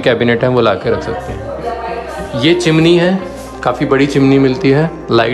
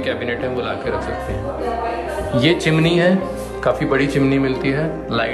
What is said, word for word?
Cabinet है वो ला के रख सकते हैं। ये चिमनी है, काफ़ी बड़ी चिमनी मिलती है, लाइट